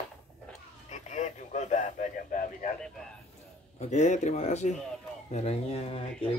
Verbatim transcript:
Oke, terima kasih barangnya.